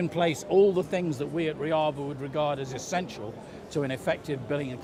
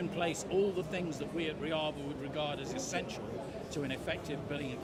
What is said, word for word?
In place all the things that we at Reava would regard as essential to an effective billing and